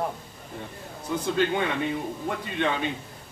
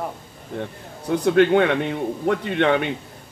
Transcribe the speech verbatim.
Yeah. So it's a big win. I mean, what do you do? I mean,